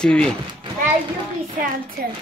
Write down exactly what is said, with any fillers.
T V. Now you be Santa.